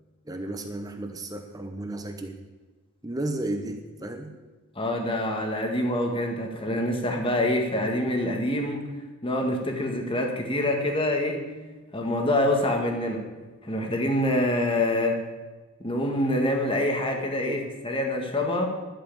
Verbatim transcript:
يعني مثلا احمد السقا ومنى زكي، الناس زي دي فاهم. اه ده على قديم أوي كده، انت هتخلينا نسرح بقى ايه في قديم القديم، نقعد نفتكر ذكريات كتيرة كده ايه، الموضوع يوسع مننا. احنا محتاجين آه، نقوم نعمل أي حاجة كده ايه سريع نشربها